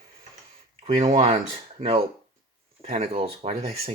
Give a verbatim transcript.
Queen of Wands. No. Pentacles. Why did I say